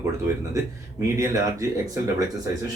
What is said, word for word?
കൊടുത്തു വരുന്നത്. Medium, large, Excel, double XL size